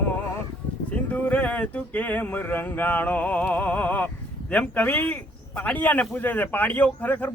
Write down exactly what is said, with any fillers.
સિંદૂરે તું કેમ રંગાણો. જેમ કવિ પાડિયાને પૂછે છે, પાડિયો ખરેખર